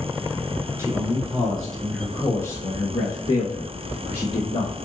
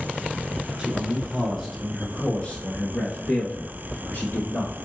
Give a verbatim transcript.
She only paused in her course when her breath failed her, for she did not